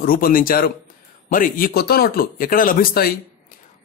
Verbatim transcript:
రూపొందించారు. మరి ఈ కొత్త నోట్లు ఎక్కడ లభిస్తాయి?